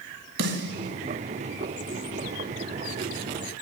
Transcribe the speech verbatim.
(no speech)